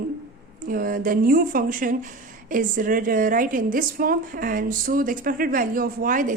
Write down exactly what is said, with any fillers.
uh, the new function is right in this form, and so the expected value of y, the